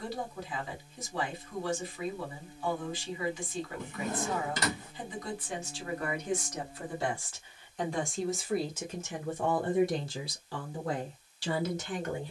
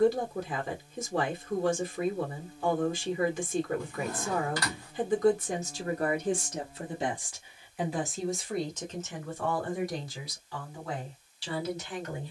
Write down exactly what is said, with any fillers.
Good luck would have it, his wife, who was a free woman, although she heard the secret with great sorrow, had the good sense to regard his step for the best, and thus he was free to contend with all other dangers on the way, and entangling